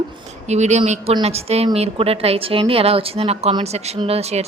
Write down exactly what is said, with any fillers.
ఈ వీడియో మీకు కూడా నచ్చితే మీరు కూడా ట్రై చేయండి. ఎలా వచ్చిందో నాకు కామెంట్ సెక్షన్లో షేర్